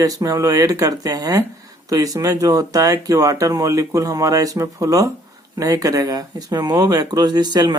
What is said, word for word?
इसमें हम लोग ऐड करते हैं तो इसमें जो होता है कि वाटर मॉलिक्यूल हमारा इसमें फ्लो नहीं करेगा, इसमें मूव अक्रॉस दिस सेल में